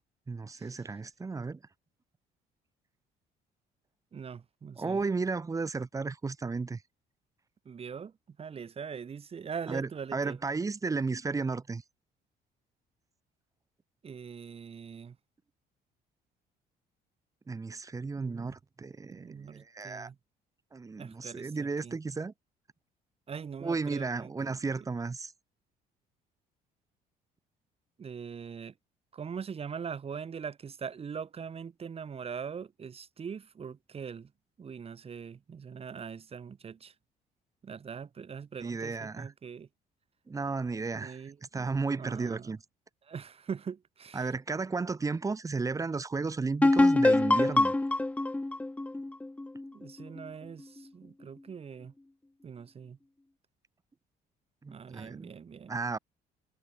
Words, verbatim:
No sé, ¿será esta? A ver. No, no sé. Uy, mira, pude acertar justamente. ¿Vio? Dale, sabe, dice. Ah, A lee ver, tú, a lee ver, tú. país del hemisferio norte. Eh, Hemisferio norte. norte. Mm, No sé, diré este Afganistán. quizá. Ay, no me Uy, atrevo mira, con un acierto que. más. Eh, ¿cómo se llama la joven de la que está locamente enamorado? ¿Steve Urkel? Uy, no sé, me suena a esta muchacha. La verdad, pe- las Ni preguntas están idea. como que No, ni idea. muy. Estaba muy perdido aquí. Ah. A ver, ¿cada cuánto tiempo se celebran los Juegos Olímpicos de invierno? Ese no es, creo que, uy, no sé. Ah, A ver. bien, bien, bien. Ah,